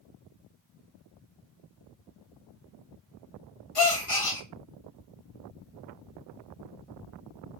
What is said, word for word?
(no speech)